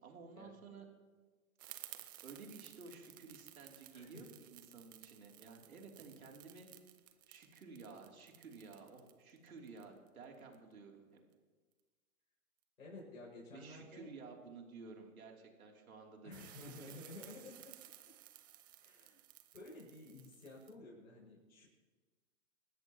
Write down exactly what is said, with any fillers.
Ama ondan evet. sonra öyle bir işte o şükür istenci geliyor ki insanın içine. Yani evet hani kendimi şükür ya, şükür ya, oh şükür ya derken buluyorum hep. Evet ya geçenlerde... Ve şükür ya bunu diyorum gerçekten şu anda da. Böyle bir hissiyat oluyor bir de hani şu...